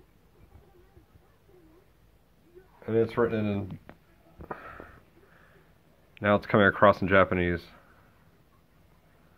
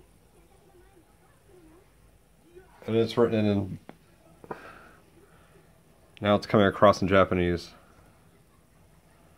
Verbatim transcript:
And it's written in, now it's coming across in Japanese.